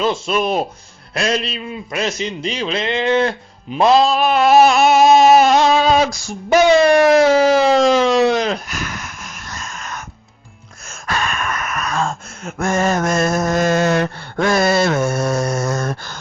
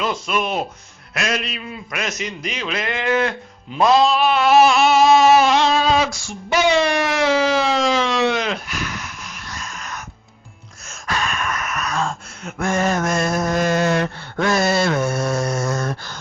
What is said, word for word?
el imprescindible Max Bell. Beber, beber.